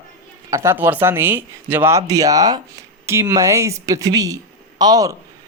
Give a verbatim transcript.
अर्थात वर्षा ने जवाब दिया कि मैं इस पृथ्वी और